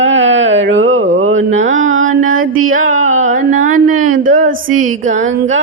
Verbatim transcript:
रो नदिया ननदोसी गंगा